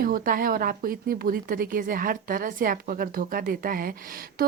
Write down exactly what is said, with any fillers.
होता है और आपको इतनी बुरी तरीके से हर तरह से आपको अगर धोखा देता है तो